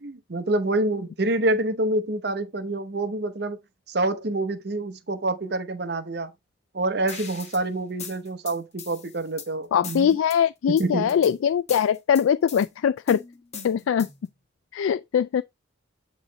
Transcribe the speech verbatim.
मतलब वही three idiot भी तुम इतनी तारीफ कर रही हो, वो भी मतलब साउथ की मूवी थी, उसको कॉपी करके बना दिया। और ऐसी बहुत सारी मूवीज हैं जो साउथ की कॉपी कर लेते हो। कॉपी है ठीक है, लेकिन कैरेक्टर भी तो मैटर करते हैं ना।